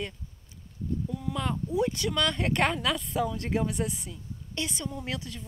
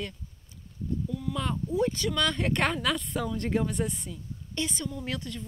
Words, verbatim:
uma última reencarnação, digamos assim. Esse é o momento de